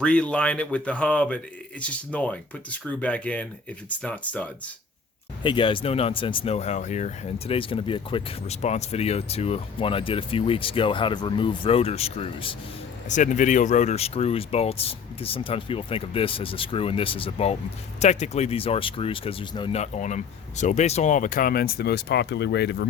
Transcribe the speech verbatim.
realign it with the hub. It, it's just annoying. Put the screw back in if it's not studs. Hey guys, No Nonsense Know-How here, and today's going to be a quick response video to one I did a few weeks ago, how to remove rotor screws. I said in the video rotor screws, bolts, because sometimes people think of this as a screw and this as a bolt. And technically these are screws because there's no nut on them. So based on all the comments, the most popular way to remove